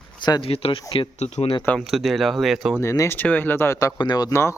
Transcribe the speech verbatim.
Це дві трошки, тут вони там туди лягли, то вони нижче виглядають, так вони однакові.